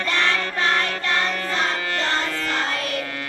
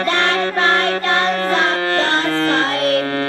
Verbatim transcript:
That bright and up the sky.